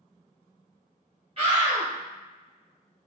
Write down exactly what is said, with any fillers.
(no speech)